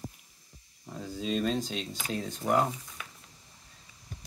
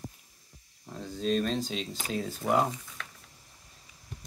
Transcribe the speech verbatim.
I'll zoom in so you can see this well.